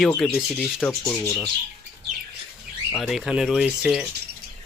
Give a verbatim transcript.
ওকে বেশি ডিস্টার্ব করবো না। আর এখানে রয়েছে